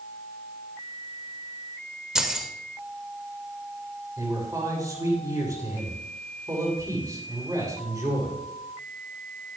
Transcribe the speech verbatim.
They were five sweet years to him, full of peace and rest and joy.